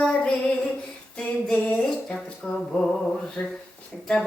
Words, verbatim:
Ти де, татко Боже.